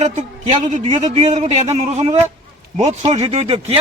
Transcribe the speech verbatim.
কিয়া যদি দুই হাজার দুই হাজার কোটি এদান নুরসনরে বহুত সহজ হইতে হইতো